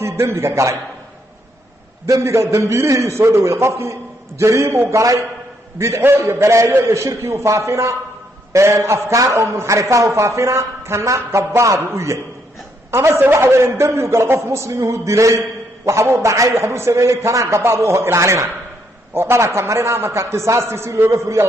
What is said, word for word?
dembiga galay dembiga dambiilihi soo dhaway qofkii jariimu galay bidco iyo balaayo iyo shirki u faafina een afkaar oo munxarifaha u faafina kana qabaad u yahay ama se waxa weeyaan dambigu gal qof muslimu dilay waxa uu dhacay waxa uu sameeyay kana qabaad oo ilaalina oo dhabarka marina marka qisaasti si looga furiyo